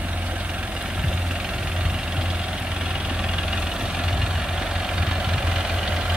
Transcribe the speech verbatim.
(no speech)